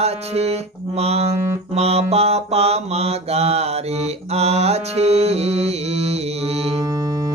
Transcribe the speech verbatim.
আছে মা মা পাপা মা গা রে আছে।